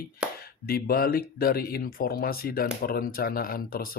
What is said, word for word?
Di balik dari informasi dan perencanaan tersebut